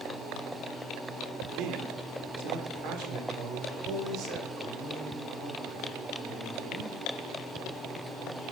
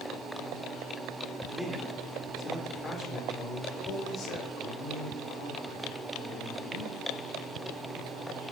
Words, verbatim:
Bene, se non ti facile come serve.